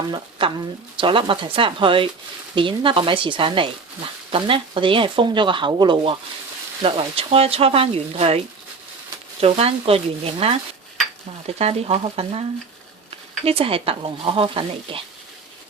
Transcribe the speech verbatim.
撳咗粒麥提沙入去，攣粒糯米糍上嚟。嗱，咁咧我哋已經係封咗個口噶咯喎，略為搓一搓翻圓佢，做翻個圓形啦。我哋加啲可可粉啦，呢隻係特濃可可粉嚟嘅。